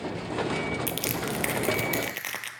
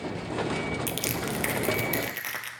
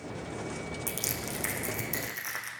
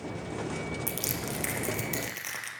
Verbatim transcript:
(no speech)